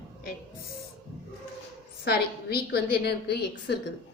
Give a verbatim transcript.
x. Sorry, week வந்து என்ன இருக்கு? X இருக்குது.